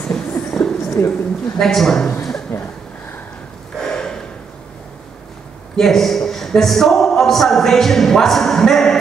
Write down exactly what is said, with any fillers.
Next one. Yeah. Yes. The scope of salvation wasn't meant